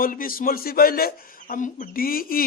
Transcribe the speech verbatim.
मौलवी small C file है, हम डी ई